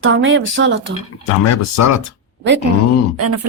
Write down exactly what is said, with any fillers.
طعمية بالسلطة. طعمية بالسلطة. بيت انا في